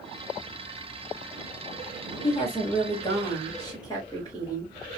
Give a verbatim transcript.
He hasn't really gone, she kept repeating.